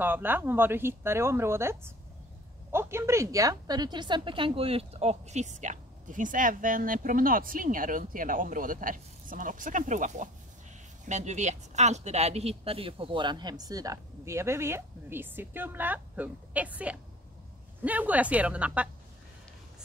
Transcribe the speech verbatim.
karttavla om vad du hittar i området. Och en brygga där du till exempel kan gå ut och fiska. Det finns även en promenadslinga runt hela området här som man också kan prova på. Men du vet, allt det där det hittar du ju på vår hemsida w w w punkt visitkumla punkt se. Nu går jag och ser om den nappar.